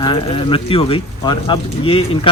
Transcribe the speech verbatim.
मृत्यु हो गई और अब ये इनका